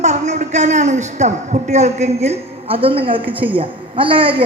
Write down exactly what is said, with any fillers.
പറഞ്ഞു കൊടുക്കാനാണ് ഇഷ്ടം കുട്ടികൾക്കെങ്കിൽ അതും നിങ്ങൾക്ക് ചെയ്യാം. നല്ല കാര്യം.